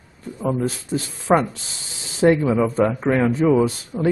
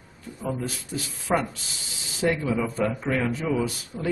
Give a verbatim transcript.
on this, this front segment of the ground jaws.